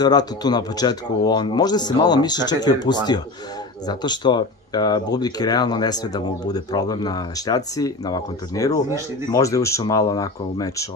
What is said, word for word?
vjerojatno tu na početku, on možda se malo Miša čak i opustio, zato što Bubljik realno ne sme da mu bude problem na šljaci, na ovakvom turniru. Možda je ušao malo onako u meč